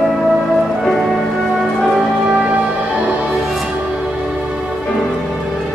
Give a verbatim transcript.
(no speech)